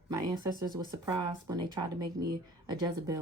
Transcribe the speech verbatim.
My ancestors were surprised when they tried to make me a Jezebel.